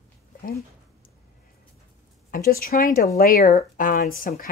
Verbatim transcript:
Okay. I'm just trying to layer on some kind